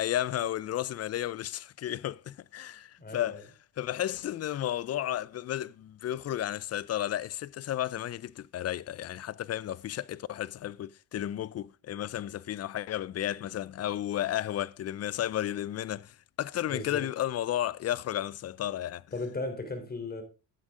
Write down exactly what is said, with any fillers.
ايامها والراسماليه والاشتراكيه وبتاع. ف ايوه. فبحس ان الموضوع ب- ب- بيخرج عن السيطره. لا، الستة سبعة تمانية دي بتبقى رايقه يعني. حتى فاهم لو في شقه واحد صاحبكم تلمكوا، إيه مثلا مسافرين او حاجه بيات مثلا، او قهوه تلمنا، سايبر يلمنا. اكتر من كده بالظبط. بيبقى الموضوع يخرج عن السيطره يعني. طب انت انت كان في ال...